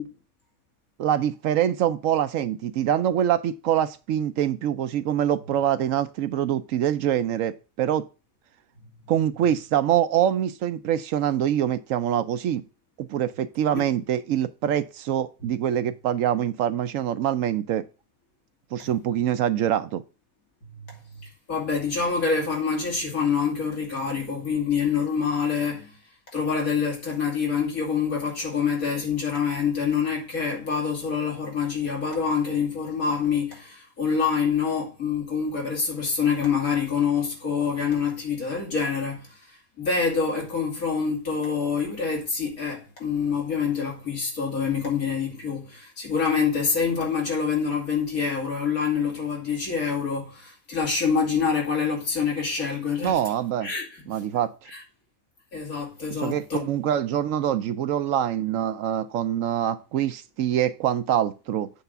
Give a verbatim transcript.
la differenza un po' la senti, ti danno quella piccola spinta in più, così come l'ho provata in altri prodotti del genere, però con questa mo o mi sto impressionando io, mettiamola così, oppure effettivamente il prezzo di quelle che paghiamo in farmacia normalmente forse è un pochino esagerato. Vabbè, diciamo che le farmacie ci fanno anche un ricarico, quindi è normale trovare delle alternative. Anch'io comunque faccio come te, sinceramente, non è che vado solo alla farmacia, vado anche ad informarmi online, no? Mm, Comunque presso persone che magari conosco, che hanno un'attività del genere, vedo e confronto i prezzi e mm, ovviamente l'acquisto dove mi conviene di più. Sicuramente se in farmacia lo vendono a venti euro e online lo trovo a dieci euro, ti lascio immaginare qual è l'opzione che scelgo in No, realtà. vabbè, ma di fatto. Esatto, So che esatto. comunque al giorno d'oggi pure online, eh, con eh, acquisti e quant'altro,